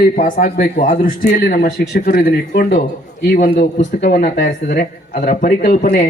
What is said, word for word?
Pass ಆಗಬೇಕು ಆ ದೃಷ್ಟಿಯಲ್ಲಿ ನಮ್ಮ ಶಿಕ್ಷಕರು ಇದನ್ನ ಇಟ್ಕೊಂಡು ಈ ಒಂದು ಪುಸ್ತಕವನ್ನ ತಯಾರಿಸಿದ್ದಾರೆ. ಅದರ ಪರಿಕಲ್ಪನೆ